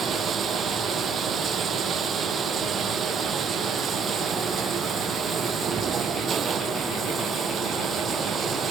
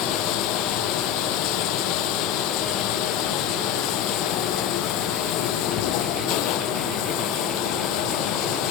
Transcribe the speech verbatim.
(no speech)